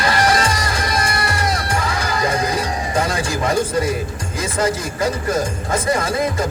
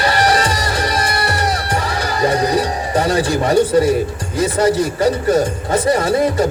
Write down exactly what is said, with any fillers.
यावेळी तानाजी मालुसरे, येसाजी कंक असे अनेक